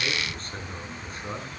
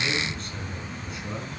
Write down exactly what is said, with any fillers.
Short.